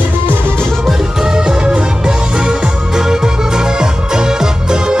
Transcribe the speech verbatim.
(no speech)